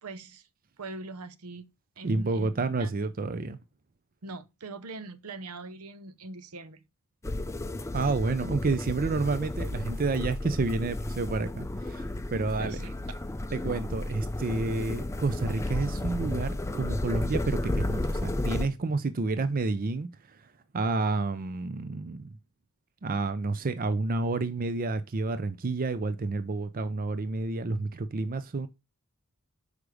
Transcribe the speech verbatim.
pues, pueblos así. Y En, en Bogotá no ha sido todavía. No, tengo plan- planeado ir en, en diciembre. Ah, bueno, aunque diciembre normalmente la gente de allá es que se viene de paseo para acá. Pero dale, Sí. te cuento, este, Costa Rica es un lugar como Colombia, pero pequeño. O sea, tienes como si tuvieras Medellín a, mm, a, no sé, a una hora y media de aquí de Barranquilla, igual tener Bogotá a una hora y media. Los microclimas son